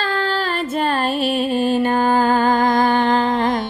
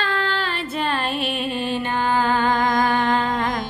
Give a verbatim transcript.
जाए ना।